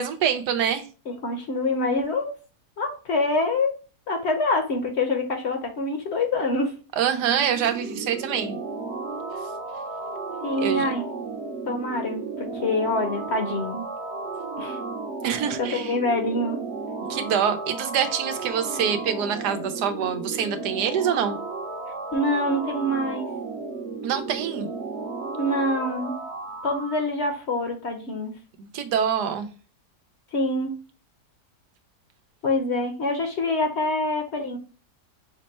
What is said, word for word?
um tempo, né? E continue mais uns até, até dar, assim, porque eu já vi cachorro até com vinte e dois anos. Aham, eu já vi isso aí também. Sim, Eu já- ai, tomara, porque, olha, tadinho. Eu tenho velhinho. Que dó. E dos gatinhos que você pegou na casa da sua avó, você ainda tem eles ou não? Não, não tenho mais. Não tem? Não. Todos eles já foram, tadinhos. Que dó. Sim, pois é. Eu já tive até coelhinho.